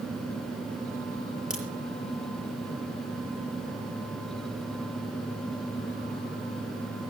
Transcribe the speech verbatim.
(no speech)